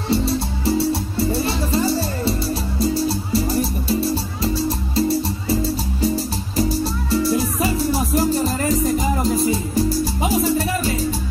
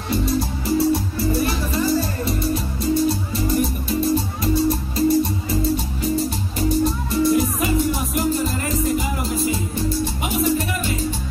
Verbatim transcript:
(no speech)